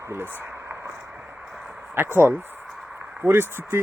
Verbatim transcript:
বলেছে। এখন পরিস্থিতি